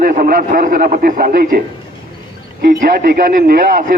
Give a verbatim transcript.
सम्राट सरसेनापती सांगायचे की ज्या ठिकाणी निळा असेल